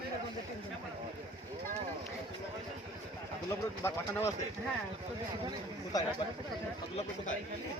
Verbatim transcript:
আব্দুল্লাহপুর বাসা নাও আছে? হ্যাঁ। কোথায়? আব্দুল্লাহপুর কোথায়?